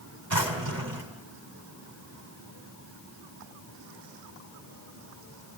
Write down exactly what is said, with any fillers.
(no speech)